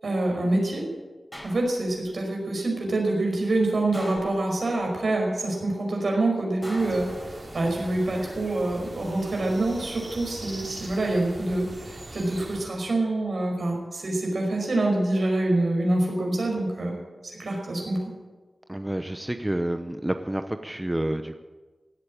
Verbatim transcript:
Heu, un métier? En fait, c'est c'est tout à fait possible peut-être de cultiver une forme de rapport à ça. Après, heu, ça se comprend totalement qu'au début, heu, bah, tu veuilles pas trop, heu, rentrer là-dedans, surtout si si voilà, il y a beaucoup de peut-être de frustration, heu, enfin, c'est c'est pas facile, hein, de digérer une, une info comme ça, donc heu, c'est clair que ça se comprend. Ah bah, je sais que, hem, la première fois que tu, heu, du